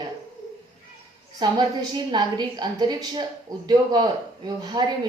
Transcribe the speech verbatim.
सामर्थ्यशील नागरिक अंतरिक्ष उद्योग और व्यवहार्य